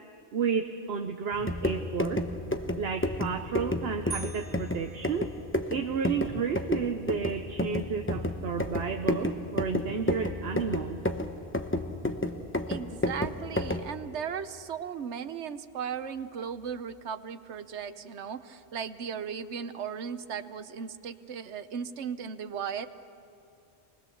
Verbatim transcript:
with on-the-ground efforts like patrols and habitat protection, it really increases the chances of survival for endangered animals. Exactly, and there are so many inspiring global recovery projects, you know, like the Arabian orange that was instinct, uh, instinct in the wild.